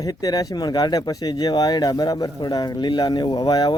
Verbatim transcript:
સિત્તેર એસી મણ ગાઢે પછી જેવા આયડા બરાબર થોડા લીલા ને એવું હવા આવે